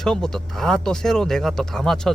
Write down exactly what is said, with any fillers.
처음부터 다 또 새로 내가 또 다 맞춰